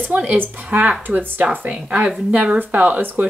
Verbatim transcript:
This one is packed with stuffing. I've never felt a squishy